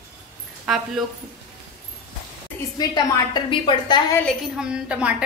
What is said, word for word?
आप लोग इसमें टमाटर भी पड़ता है, लेकिन हम टमाटर